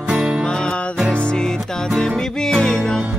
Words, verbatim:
madrecita de mi vida.